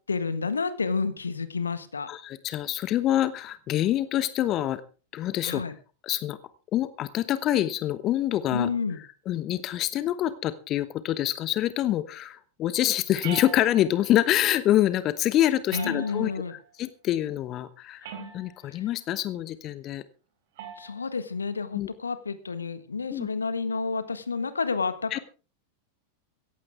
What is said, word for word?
てるんだなって、うん、気づきました。あ、じゃあ、それは原因としてはどうでしょう。はい。その、お温かいその温度うがん。うん、に達してなかったっていうことですか？それとも、ご自身で見るからにどんな、うん、なんか次やるとうしたらどういう感ん。じっていうのは何かありました？その時点で。そうですね。で、ホッうん。トカーペットにね、うん。それなりの私の中ではあったえ。